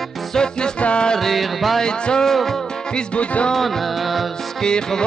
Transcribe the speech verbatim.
Sot nis tarikh baytso, biz budona skikh